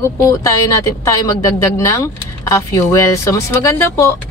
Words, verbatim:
Bago po tayo natin tayo magdagdag ng uh, fuel. So mas maganda po